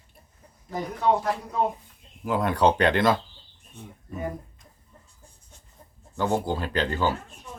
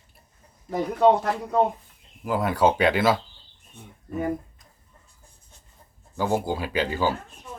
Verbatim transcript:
ไหนคือเก่าทำคือเก่าเมื่อผ่านเข่าแปดดิเนาะเรียนเราวงกลมให้แปดดีพร้อม